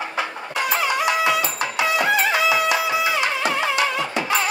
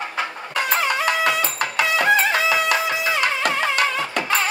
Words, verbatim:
(no speech)